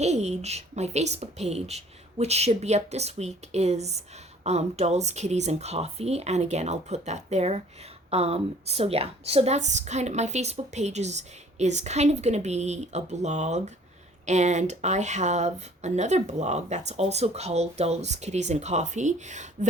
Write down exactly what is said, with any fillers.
page, my Facebook page, which should be up this week, is um, Dolls, Kitties, and Coffee. And again, I'll put that there. Um, so yeah, so that's kind of, my Facebook page is, is kind of going to be a blog. And I have another blog that's also called Dolls, Kitties, and Coffee